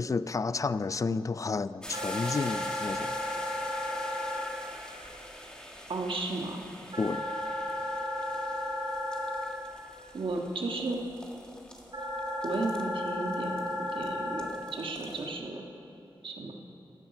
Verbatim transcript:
就是他唱的声音都很纯净的那种。哦，是吗？对。我就是我也会听一点古典乐，就是就是什么。